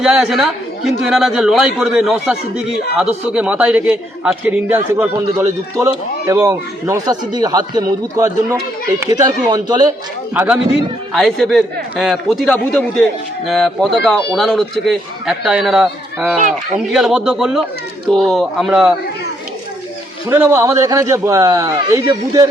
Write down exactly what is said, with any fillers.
যায় আসে না, কিন্তু এনারা যে লড়াই করবে নওশাদ সিদ্দিকী আদর্শকে মাথায় রেখে আজকের ইন্ডিয়ান সেকুলার ফ্রন্টের দলে যুক্ত হলো এবং নওশাদ সিদ্দিকীর হাতকে মজবুত করার জন্য এই কেতারপুর অঞ্চলে আগামী দিন আইএসএফের প্রতিটা বুথে বুথে পতাকা ওড়ানোর হচ্ছে একটা এনারা অঙ্গীকারবদ্ধ করলো। তো আমরা শুনে নেব আমাদের এখানে যে এই যে বুথের